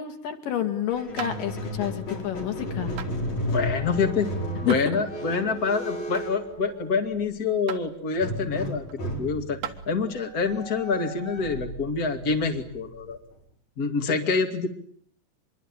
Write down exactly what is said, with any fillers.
gustar, pero nunca he escuchado ese tipo de música. Bueno, fíjate, buena, buena, buen, buen inicio podrías tener, ¿verdad? Que te puede gustar. Hay muchas, hay muchas variaciones de la cumbia aquí en México, ¿verdad? Sé que hay otro tipo.